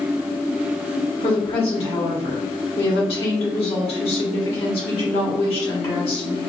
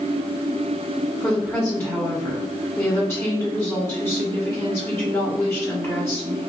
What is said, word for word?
For the present, however, we have obtained a result whose significance we do not wish to underestimate.